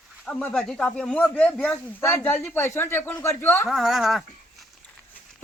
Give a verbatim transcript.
અમે ભાજી તો આપીએ હું બે ભેંસ જલ્દી પૈસા ટેકોન કરજો. હા હા હા